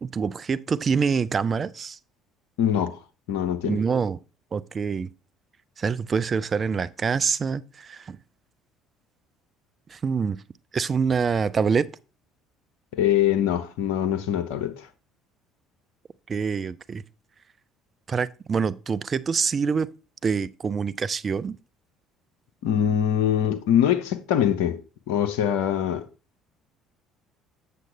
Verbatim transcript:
¿Tu objeto tiene cámaras? No, no, no tiene. No, ok. Es algo que puede ser usar en la casa. Hmm, ¿Es una tableta? Eh, no, no, no es una tableta. Ok, ok. Para, bueno, ¿tu objeto sirve de comunicación? Mm, no exactamente. O sea,